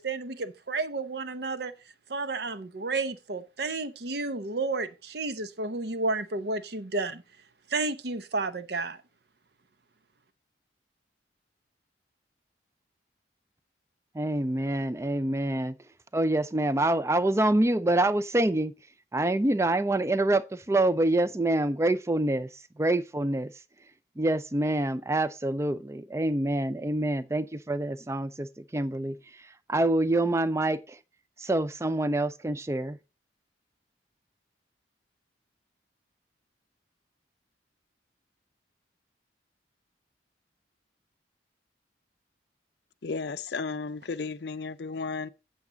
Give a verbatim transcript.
understanding. We can pray with one another. Father, I'm grateful. Thank you, Lord Jesus, for who you are and for what you've done. Thank you, Father God. Amen. Amen. Oh, yes, ma'am. I, I was on mute, but I was singing. I, you know, I didn't want to interrupt the flow, but yes, ma'am. Gratefulness, gratefulness. Yes, ma'am. Absolutely. Amen. Amen. Thank you for that song, Sister Kimberly. I will yield my mic so someone else can share. Yes, um, good evening, everyone.